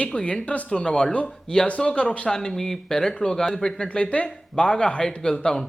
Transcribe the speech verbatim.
మీకు ఇంట్రెస్ట్ ఉన్నవాళ్ళు ఈ అశోక వృక్షాన్ని మీ పెరట్లో గాని పెట్టినట్లయితే బాగా హైట్కి వెళ్తూ ఉంటుంది.